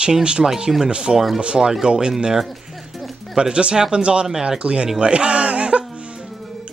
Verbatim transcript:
changed my human form before I go in there, but it just happens automatically anyway.